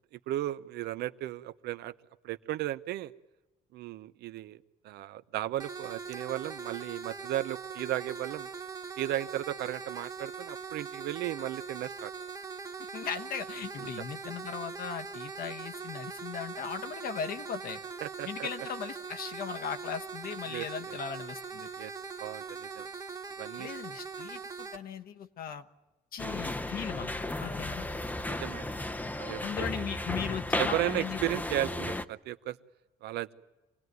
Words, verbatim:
ఇప్పుడు మీరన్నట్టు అప్పుడేనా అట్ అప్పుడెట్లుండేదంటే హ్మ్. ఇది ఆహ్, దాబాలో ప తినేవాళ్ళం. మళ్ళీ మధ్య దారిలో టీ తాగేవాళ్ళం. టీ తాగిన తర్వాత ఒక అరగంట మాట్లాడుకొని అప్పుడు ఇంటికి వెళ్లి మళ్ళీ తినడం స్టార్ట్. ఇంక అంతేగా. ఇప్పుడు ఇంకా. ఇన్ని తిన్న తర్వాత టీ తాగేసి నడిసిందంటే ఆటోమేటిక్‌గా అవి అరిగిపోతాయి. ఇంటికెళ్ళిన తర్వాత మళ్ళీ ఫ్రెష్‌గా మనకు ఆకలేస్తుంది. మళ్ళీ యెస్. ఏదైనా యెస్. తినాలనిపిస్తుంది. యెస్. బావుంటది నిజమే. ఇవన్నీ లేదండి. స్ట్రీట్ ఫుడ్ అనేది ఒక మంచి ఫీల్ మనకి. నిజమే. యెస్. అందులోని మీ మీరు చాలా ఎవరైనా మంది ఎక్స్‌పీరియన్స్ చేయాల్సిందే. ప్రతి ఒక్క వాళ్ళ